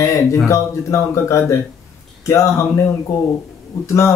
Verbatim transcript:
हैं जिनका हाँ। जितना उनका कद है, क्या हमने उनको उतना